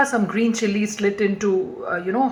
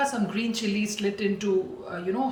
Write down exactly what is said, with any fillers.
some green chili slit into, uh, you know,